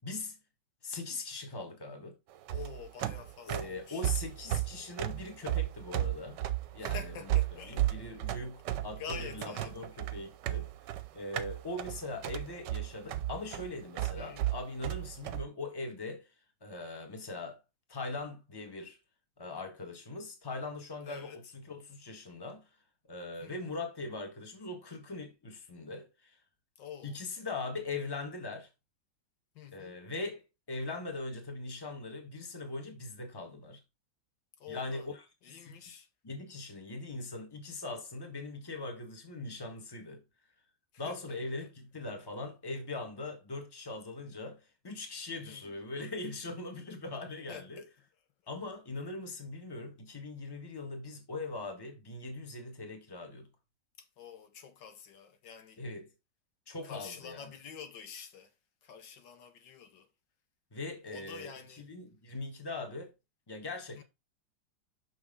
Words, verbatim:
Biz sekiz kişi kaldık abi. Oo bayağı fazla. Ee, o sekiz kişinin biri köpekti bu arada. Yani biri büyük adlı bir Labrador köpeğiydi. Ee, o mesela evde yaşadık ama şöyleydi mesela. Abi inanır mısın bilmiyorum, o evde e, mesela Taylan diye bir e, arkadaşımız. Taylan da şu an galiba evet. otuz iki otuz üç yaşında. E, ve Murat diye bir arkadaşımız, o kırkın üstünde. Oo. İkisi de abi evlendiler. e, ve evlenmeden önce tabii nişanları bir sene boyunca bizde kaldılar. Oo, yani o iyiymiş. yedi kişinin, yedi insanın ikisi aslında benim iki ev arkadaşımın nişanlısıydı. Daha sonra evlenip gittiler falan. Ev bir anda dört kişi azalınca üç kişiye düştü. Böyle yaşanılabilir bir hale geldi. Ama inanır mısın bilmiyorum, iki bin yirmi bir yılında biz o ev abi bin yedi yüz elli T L kira ödüyorduk. Oo çok az ya. Yani evet. Çok az yani. Karşılanabiliyordu işte. Karşılanabiliyordu. Ve e, yani... iki bin yirmi ikide abi ya gerçekten